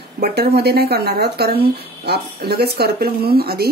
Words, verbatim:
butter मध्ये नाही करणार आहोत कारण लगेच करपेल म्हणून आधी